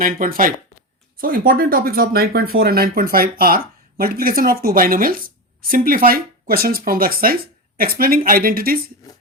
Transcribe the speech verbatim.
nine point five. So important topics of nine point four and nine point five are multiplication of two binomials, simplify questions from the exercise, explaining identities